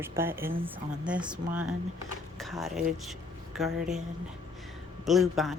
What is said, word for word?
buttons on this one. Cottage garden blue bonnet.